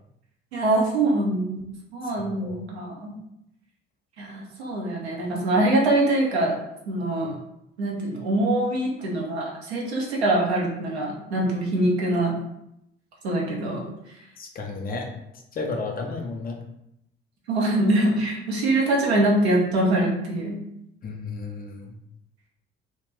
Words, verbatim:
いや、そうそうなのそか。いや、そうだよね。なんかそのありがたみというか、その、なんていうの、重みっていうのが成長してからわかるっていうのが、なんとも皮肉なことだけど、う。確かにね。ちっちゃい頃わかんないもんね。そうなんだよね。教える立場になってやっとわかるっていう。うーん。